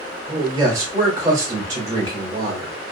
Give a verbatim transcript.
Oh yes, we're accustomed to drinking water.